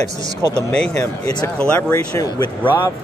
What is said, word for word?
This is called The Mayhem. It's a collaboration with Rob